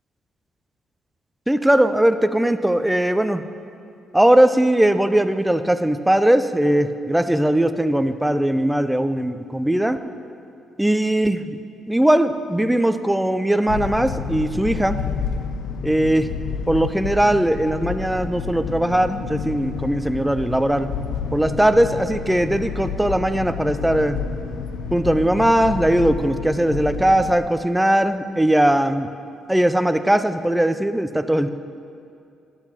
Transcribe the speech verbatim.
Sí, claro, a ver, te comento. Eh, bueno, ahora sí eh, volví a vivir a la casa de mis padres. Eh, gracias a Dios tengo a mi padre y a mi madre aún en- con vida. Y igual vivimos con mi hermana más y su hija. Eh, por lo general, en las mañanas no suelo trabajar, recién comienza mi horario laboral por las tardes, así que dedico toda la mañana para estar eh, junto a mi mamá, le ayudo con los quehaceres de la casa, cocinar. Ella, ella es ama de casa, se podría decir, está todo el